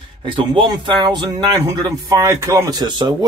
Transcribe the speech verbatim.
He's done one thousand nine hundred and five kilometers, so